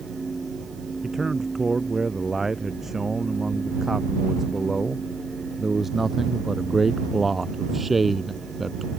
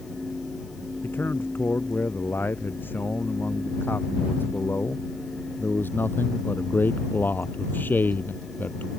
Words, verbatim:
He turned toward where the light had shone among the cottonwoods below. There was nothing but a great blot of shade that